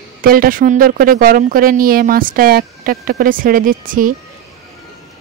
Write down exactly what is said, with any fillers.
তেলটা সুন্দর করে গরম করে নিয়ে মাছটা একটা একটা করে ছেড়ে দিচ্ছি।